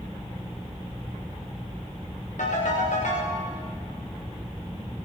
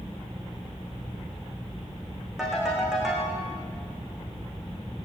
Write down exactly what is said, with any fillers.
(no speech)